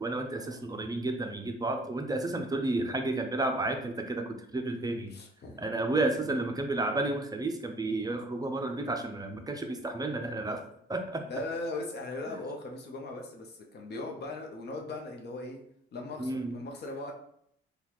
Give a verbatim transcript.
وانا وانت اساسا قريبين جدا من جيل بعض، وانت اساسا بتقول لي الحاج كان بيلعب معاك، انت كده كنت في ليفل تاني. انا ابويا اساسا لما كان بيلعبني يوم الخميس كان بيخرجوا بره البيت عشان ما ما كانش بيستحملنا ان احنا نلعب. لا لا لا، بس يعني بيلعب اه خميس وجمعة بس بس كان بيقعد بقى ونقعد بقى اللي هو ايه، لما اخسر امم لما اخسر بقى